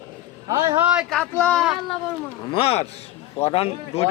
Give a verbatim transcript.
high high কাতলা আমার পরান